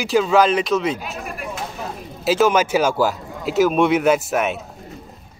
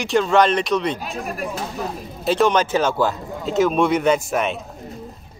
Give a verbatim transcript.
You can run a little bit. Eke umatela kwa. Eke move in that side.